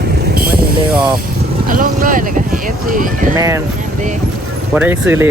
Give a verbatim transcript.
มันเลยออกเอาลงเลยแล้วก็ให้ เอฟ ซี แม่นบ่ได้ซื้อเล